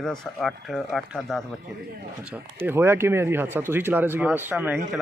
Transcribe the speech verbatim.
ਅੱਠ ਅੱਠ ਦਸ ਬੱਚੇ ਦੇ। ਅੱਛਾ, ਤੇ ਹੋਇਆ ਕਿਵੇਂ ਹੈ ਜੀ ਹਾਦਸਾ? ਤੁਸੀਂ ਚਲਾ ਰਹੇ ਸੀਗੇ? ਹਾਦਸਾ ਮੈਂ ਹੀ